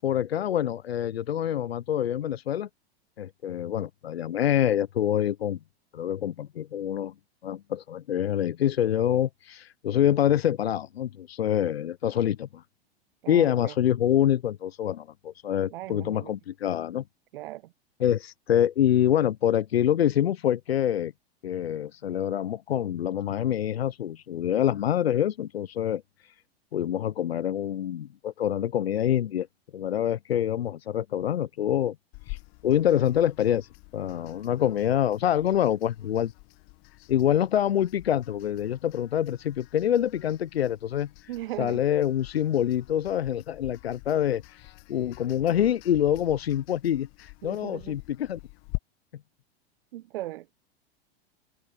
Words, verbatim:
Por acá, bueno, eh, yo tengo a mi mamá todavía en Venezuela. Este, bueno, la llamé, ella estuvo ahí con, creo que compartió con unos, unas personas que viven en el edificio. Yo, yo soy de padres separados, ¿no? Entonces, ella está solita, pues. Y Ah, además ok. soy hijo único, entonces, bueno, la cosa es un Ay, poquito más imagínate. complicada, ¿no? Claro. Este, y bueno, por aquí lo que hicimos fue que, que celebramos con la mamá de mi hija su, su Día de las Madres y eso. Entonces, fuimos a comer en un restaurante de comida india. Primera vez que íbamos a ese restaurante, estuvo, estuvo interesante la experiencia. O sea, una comida, o sea, algo nuevo, pues igual, igual no estaba muy picante, porque ellos te preguntan al principio, ¿qué nivel de picante quieres? Entonces sale un simbolito, ¿sabes? En la, en la carta de un- como un ají y luego como cinco ají. No, no, sin picante. Está bien.